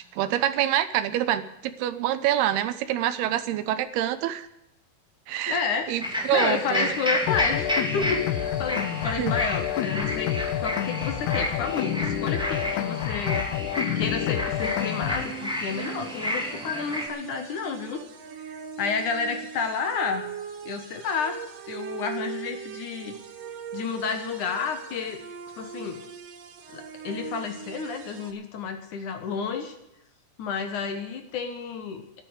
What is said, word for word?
Vou até pra cremar, cara, porque, tipo, manter lá, né? Mas se queimar, você joga cinza em qualquer canto É. e Não, eu pronto. falei isso pro meu pai. Falei, falei pra ela, eu não sei qual que que você quer, família. Escolha o que que você queira ser, ser cremado, porque é melhor, que eu não tô pagando mensalidade não, viu? Aí a galera que tá lá, eu sei lá, eu arranjo jeito de, de mudar de lugar, porque, tipo assim, ele faleceu, né? Deus me livre, tomara que seja longe, mas aí tem.